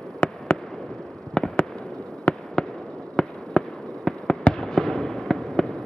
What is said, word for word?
(no speech)